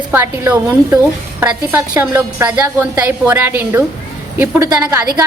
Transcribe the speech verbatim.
పార్టీలో ఉంటూ ప్రతిపక్షంలో ప్రజా గొంతై పోరాడిండు. ఇప్పుడు తనకు అధికారం